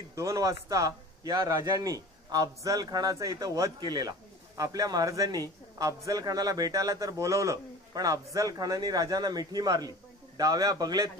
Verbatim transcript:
दोन वाजता या राजांनी अफजल खानाचा इथं वध केलेला। आपल्या महाराजांनी अफजल खानाला भेटायला तर बोलवलं, पण अफजल खानाने राजांना मिठी मारली, डाव्या बगलेत